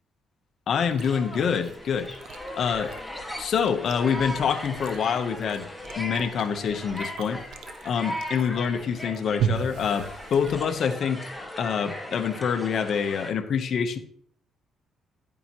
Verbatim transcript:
I am doing good, good. Uh, so, uh, we've been talking for a while. We've had many conversations at this point, um, and we've learned a few things about each other. Uh, both of us, I think, uh, have inferred we have a uh, an appreciation